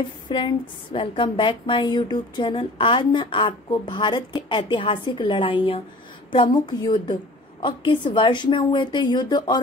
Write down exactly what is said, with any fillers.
Friends, welcome back my YouTube channel. आज मैं आपको भारत के ऐतिहासिक लड़ाइयाँ, प्रमुख युद्ध और किस वर्ष में हुए थे युद्ध और